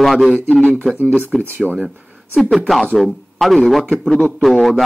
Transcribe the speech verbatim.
trovate il link in descrizione. Se per caso avete qualche prodotto da